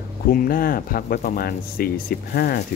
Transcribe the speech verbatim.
คุมหน้าพักไว้ประมาณ สี่สิบห้าถึ